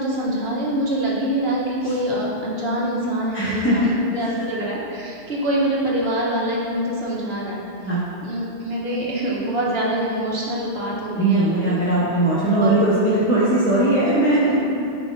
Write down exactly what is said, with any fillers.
जो समझा रहे हैं मुझे लग ही नहीं रहा कि कोई अ, अनजान इंसान है मेरे साथ। मुझे ऐसा लग रहा है कि कोई मेरे परिवार वाला है जो मुझे समझा रहा है। हाँ। उम, मैंने बहुत ज़्यादा इमोशनल बात हो गई है नहीं, हमारी। अगर आप इमोशनल हो रही हो उसके लिए थोड़ी-सी सॉरी है मैं